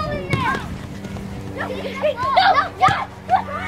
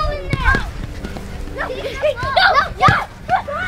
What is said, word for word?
No! No! No! No!